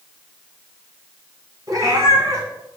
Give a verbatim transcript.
(no speech)